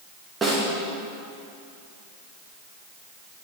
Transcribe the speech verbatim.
(no speech)